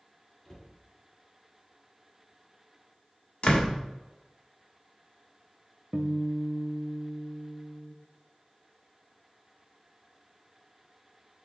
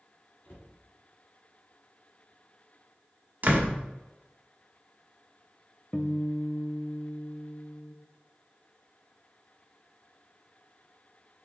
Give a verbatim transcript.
(no speech)